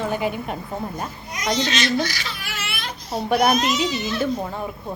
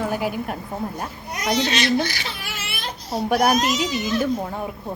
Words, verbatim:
എന്നുള്ള കാര്യം കൺഫേം അല്ല. അതിന് വീണ്ടും ഒമ്പതാം തീയതി വീണ്ടും പോകണം അവർക്ക്